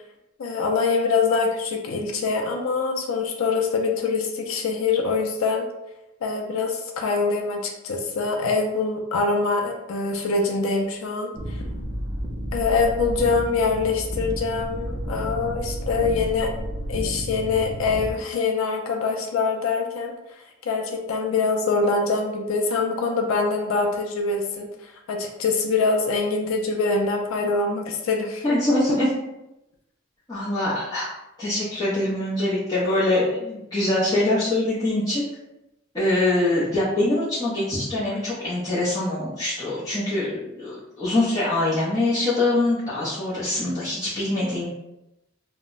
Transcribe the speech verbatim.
Ee, Alanya biraz daha küçük ilçe ama sonuçta orası da bir turistik şehir. O yüzden e, biraz kaygılıyım açıkçası. Ev bul arama e, sürecindeyim şu an. E, ev bulacağım, yerleştireceğim. Aa, işte yeni iş, yeni ev, yeni arkadaşlar derken gerçekten biraz zorlanacağım gibi. Sen bu konuda benden daha tecrübelisin. Açıkçası biraz Engin tecrübelerinden faydalanmak isterim. Valla teşekkür ederim öncelikle böyle güzel şeyler söylediğin için. Ee, Ya benim için o geçiş dönemi çok enteresan olmuştu. Çünkü e, uzun süre ailemle yaşadım. Daha sonrasında hiç bilmediğim